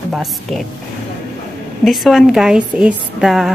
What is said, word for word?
basket. This one guys is the